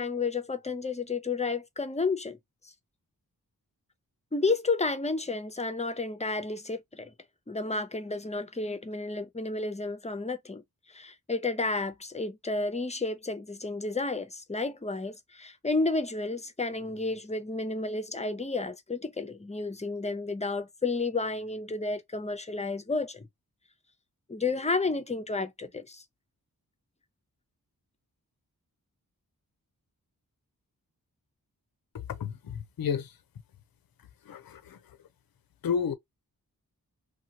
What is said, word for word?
language of authenticity to drive consumption. These two dimensions are not entirely separate. The market does not create minimal- minimalism from nothing. It adapts, it uh, reshapes existing desires. Likewise, individuals can engage with minimalist ideas critically, using them without fully buying into their commercialized version. Do you have anything to add to this? Yes, true.